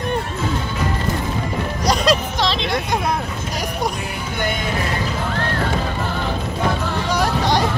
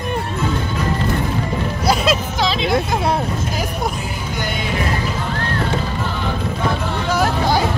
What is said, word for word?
Starting to come out.